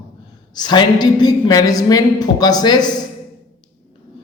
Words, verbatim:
Scientific management focuses